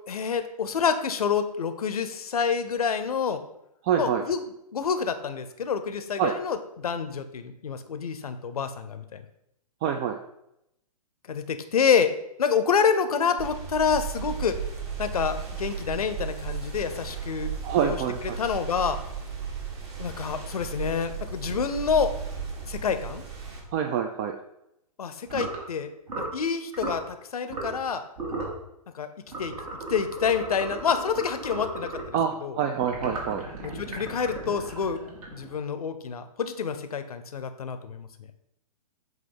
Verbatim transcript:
ええ、おそらくしょろろくじゅっさいぐらいの、ま、はいはい。ふご夫婦だったんですけど、ろくじゅっさいぐはい。らいの男女っていう言いますか、おじいさんとおばあさんがみたいな。はいはい。が出てきて、なんか怒られるのかなと思ったら、すごくなんか「元気だね」みたいな感じで優しくはいはい対応してくれはい。たのが、なんかそうですね、なんか自分の世界観はいはいはい。あ、世界って、なんかいい人がたくさんいるから、なんか生きてい生きていきたいみたいな、まあ、その時はっきり思ってなかったであ、すけど、はいはいはいはい。後々振り返るとすごい自分の大きなポジティブな世界観に繋がったなと思いますね。